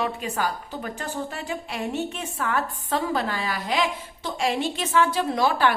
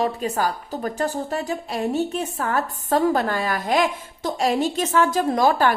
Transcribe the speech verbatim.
Not के साथ। तो बच्चा सोचता है जब एनी के साथ सम बनाया है तो एनी के साथ जब नॉट आ